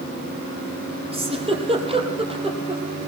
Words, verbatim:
(no speech)